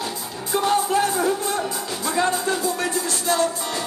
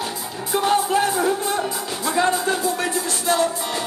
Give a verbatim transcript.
Kom aan, blijven huppelen. We gaan het tempo een beetje versnellen.